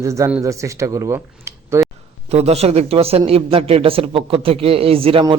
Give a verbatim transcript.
জানিয়ে দেওয়ার চেষ্টা করব। তো তো দর্শক দেখতে পাচ্ছেন ইবনা ট্রেডার্সের পক্ষ থেকে এই জিরা